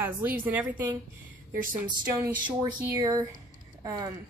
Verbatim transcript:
has leaves and everything. There's some stony shore here. Um,